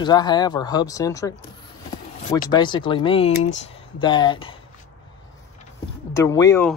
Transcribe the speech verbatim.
I have are hub centric, which basically means that the wheel